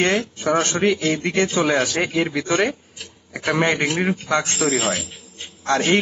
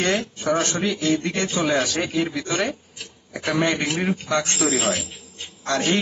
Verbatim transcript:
সরাসরি এই দিকে চলে আসে, এর ভিতরে একটা ম্যাগনেটিক ফ্লাক্স তৈরি হয়। আর এই